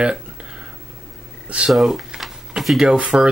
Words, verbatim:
So if you go further,